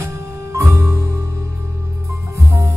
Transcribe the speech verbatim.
(no speech)